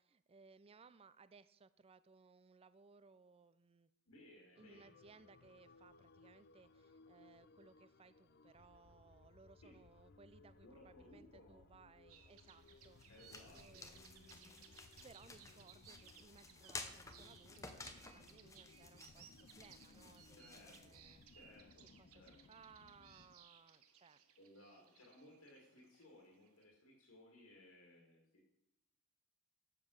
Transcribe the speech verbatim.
Ehm, mia mamma adesso ha trovato un lavoro, mhmm, in un'azienda che fa praticamente, ehm, quello che fai tu, però loro sono quelli da cui probabilmente tu vai esatto. Ehm, però mi ricordo che prima di trovare questo lavoro io a casa mia c'era un po' il problema, no, del che cosa si fa, cioè Esatto, c'era molte restrizioni, molte restrizioni e sì.